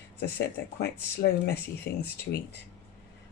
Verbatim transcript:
As I said, they're quite slow, messy things to eat.